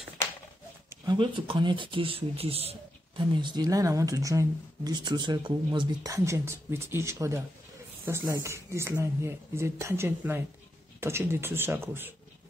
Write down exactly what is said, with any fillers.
I'm going to connect this with this. That means the line I want to join these two circles must be tangent with each other. Just like this line here is a tangent line touching the two circles.